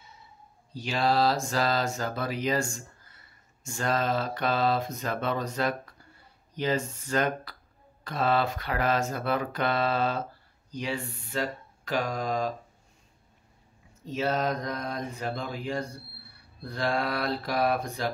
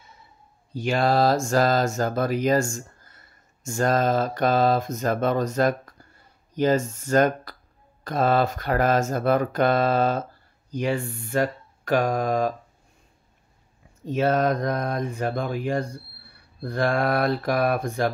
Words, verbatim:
یا زا زبر یز، زا کاف زبر زک، یزک کاف کھڑا زبر کا، یزکا. یا زال زبر یز، زال کاف زبر